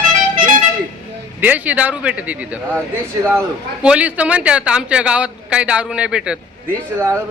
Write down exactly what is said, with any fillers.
देशी दारू भेटते तिथं. देशी दारू. पोलीस तर म्हणतात आमच्या गावात काही दारू नाही भेटत. देशी दारू